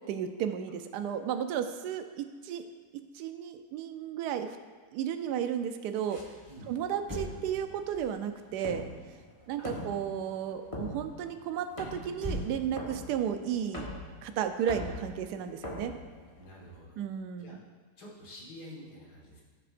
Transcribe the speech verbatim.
て言ってもいいです。あの、ま、もちろんすいちいちににんぐらいいるにはいるんですけど、友達っていうことではなくて、なんかこう、もうほんとに困った時に連絡してもいい方ぐらいの関係性なんですよね。なるほうーど。じゃあ、ん。ちょっと知り合いみたいな感じです。